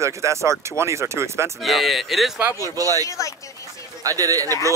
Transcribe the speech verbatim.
Because S R twenties are too expensive now. Yeah, yeah, it is popular, but like, I did it and it blew